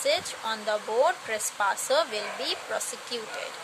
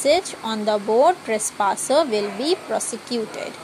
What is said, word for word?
message on the board, trespasser will be prosecuted.